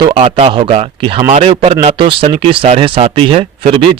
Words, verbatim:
तो आता होगा कि हमारे ऊपर न तो सन की साढ़े साती है, फिर भी